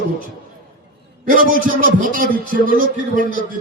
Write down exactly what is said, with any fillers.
এরা বলছে আমরা ভাতা দিচ্ছি, আমরা লক্ষ্মীর ভান্ডার দিচ্ছি।